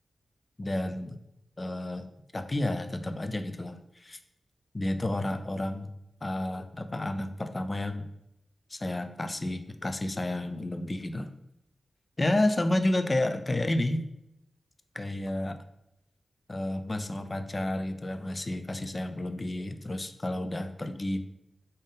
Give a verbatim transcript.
Dan uh, tapi ya tetap aja gitu lah. Dia itu orang-orang uh, apa anak pertama yang saya kasih kasih sayang yang berlebih gitu. Ya sama juga kayak kayak ini, kayak eh, mas sama pacar gitu kan, ngasih kasih sayang berlebih. Terus kalau udah pergi